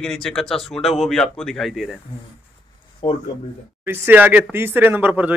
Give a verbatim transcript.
के नीचे कच्चा सूंड है वो भी आपको दिखाई दे रहे हैं। और इससे आगे तीसरे नंबर पर जो